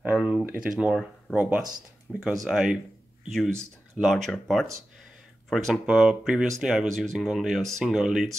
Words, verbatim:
and it is more robust because I used larger parts. For example, previously I was using only a single lead